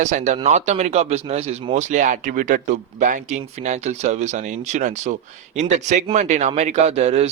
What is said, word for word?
and the North America business is mostly attributed to banking, financial service and insurance. So in that segment in America, there is